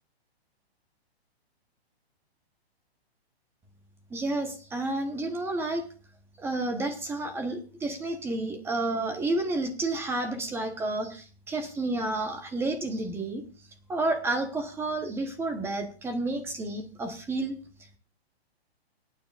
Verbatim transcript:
Yes, and you know, like uh, that's uh, definitely uh, even a little habits like uh, caffeine late in the day or alcohol before bed can make sleep uh, feel